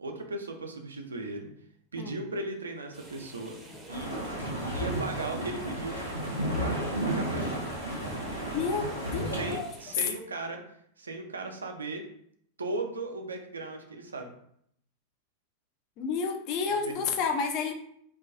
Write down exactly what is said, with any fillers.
outra pessoa para substituir ele, pediu para ele treinar essa pessoa e ia pagar o que ele pediu. Sem, sem, o cara, sem o cara saber todo o background que ele sabe. Meu Deus do céu, mas ele